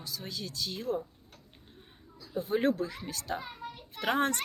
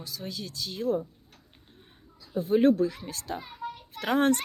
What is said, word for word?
своє тіло в будь-яких містах, в транспорті.